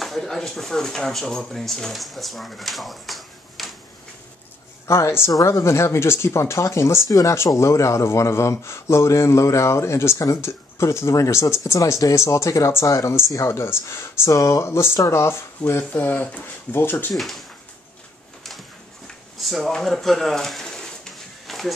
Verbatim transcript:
I, I just prefer the clamshell opening, so that's, that's what I'm going to call it. Alright, so rather than have me just keep on talking, let's do an actual loadout of one of them. Load in, load out, and just kind of put it through the ringer. So it's, it's a nice day, so I'll take it outside and let's see how it does. So let's start off with uh, Vulture two. So I'm going to put a...